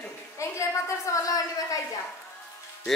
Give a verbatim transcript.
Engkau patah sama lawan di bakai ja.